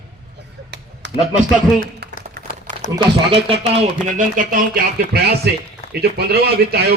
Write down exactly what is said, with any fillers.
नतमस्तक हूं, उनका स्वागत करता हूं, अभिनंदन करता हूं कि आपके प्रयास से ये जो पंद्रहवां वित्त आयोग